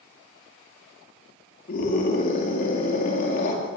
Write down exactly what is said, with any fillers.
(no speech)